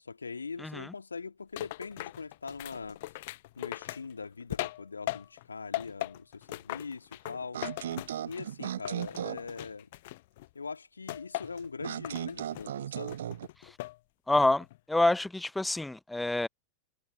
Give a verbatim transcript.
Só que aí você uhum. não consegue porque depende de conectar numa, numa Steam da vida pra poder autenticar ali a, o seu serviço e tal. E assim, cara, é, eu acho que isso é um grande... Aham, uhum. Eu acho que, tipo assim, é...